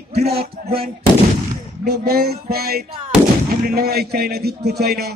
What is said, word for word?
Pilot one. No more fight. আমরা লড়াই চাই না, যুদ্ধ চাই না।